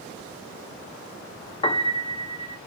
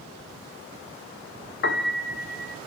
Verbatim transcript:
(no speech)